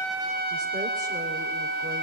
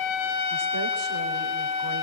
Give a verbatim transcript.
He spoke slowly with great